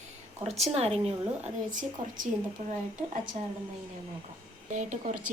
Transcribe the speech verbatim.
കുറച്ച് നാരങ്ങയുള്ളൂ, അത് വെച്ച് കുറച്ച് ഈന്തപ്പഴമായിട്ട് അച്ചാറിടുന്ന എങ്ങനെയാണെന്ന് നോക്കാം. അതിനായിട്ട് കുറച്ച്